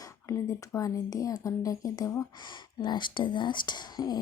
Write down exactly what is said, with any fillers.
হলুদ একটু পানি দিয়ে এখন ঢেকে দেবো। লাস্টে জাস্ট